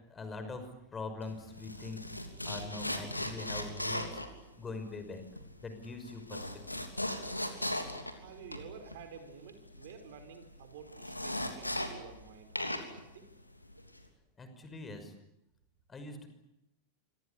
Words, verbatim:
A lot of problems we think are now actually have roots going way back. That gives you perspective. Have you ever had a moment where learning about history changed your mind about something? Actually, yes. I used